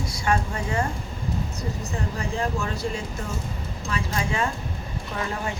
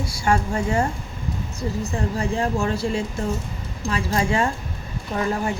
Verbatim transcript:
শাক ভাজা, সবজি শাক ভাজা, বড় ছেলের তো মাছ ভাজা, করলা ভাজা।